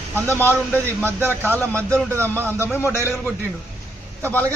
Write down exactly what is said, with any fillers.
అందం ఆడు ఉంటుంది, మధ్యలో కాళ్ళ మధ్యలో ఉంటుంది అమ్మ అందమేమో డైలాగులు కొట్టిండు.